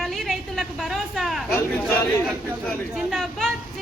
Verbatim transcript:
రైతులకు భరోసా కల్పించాలి కల్పించాలి జిందాబాద్